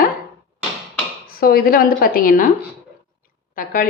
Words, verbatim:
so இதில் வந்து பார்த்திங்கன்னா தக்காளி